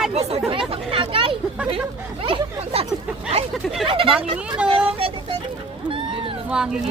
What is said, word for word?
Kaya sa pinagay. Manginginom. Manginginom.